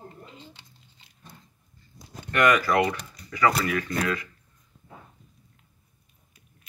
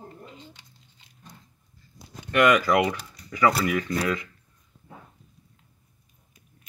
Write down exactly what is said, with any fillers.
Yeah, it's old. It's not been used in years.